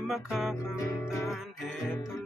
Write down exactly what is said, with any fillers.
makakamtan, heto